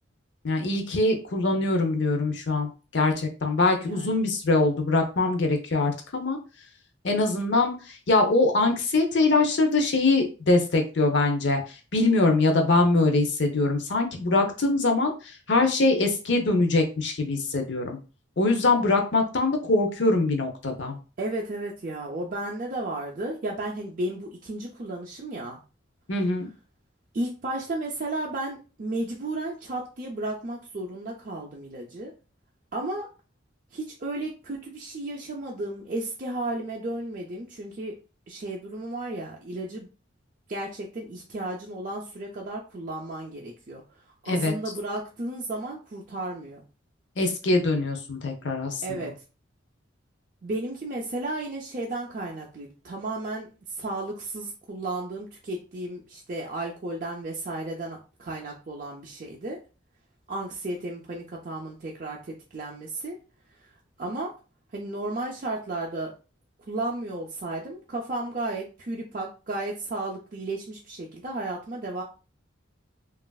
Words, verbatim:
Yani iyi ki kullanıyorum diyorum şu an gerçekten. Belki uzun bir süre oldu, bırakmam gerekiyor artık ama en azından ya o anksiyete ilaçları da şeyi destekliyor bence. Bilmiyorum ya da ben mi öyle hissediyorum. Sanki bıraktığım zaman her şey eskiye dönecekmiş gibi hissediyorum. O yüzden bırakmaktan da korkuyorum bir noktada. Evet, evet, ya o bende de vardı. Ya ben hani benim bu ikinci kullanışım ya. Hı hı. İlk başta mesela ben mecburen çat diye bırakmak zorunda kaldım ilacı. Ama hiç öyle kötü bir şey yaşamadım. Eski halime dönmedim. Çünkü şey durumu var ya, ilacı gerçekten ihtiyacın olan süre kadar kullanman gerekiyor. Azında Evet. bıraktığın zaman kurtarmıyor. Eskiye dönüyorsun tekrar aslında. Evet. Benimki mesela yine şeyden kaynaklıydı. Tamamen sağlıksız kullandığım, tükettiğim işte alkolden vesaireden kaynaklı olan bir şeydi. Anksiyetemin, panik atağımın tekrar tetiklenmesi. Ama hani normal şartlarda kullanmıyor olsaydım kafam gayet püripak, gayet sağlıklı, iyileşmiş bir şekilde hayatıma devam